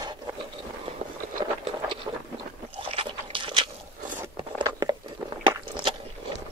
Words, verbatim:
(no speech)